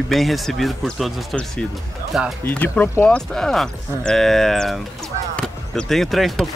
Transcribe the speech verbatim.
bem recebido por todas as torcidas. Tá. E de proposta, ah. é, eu tenho três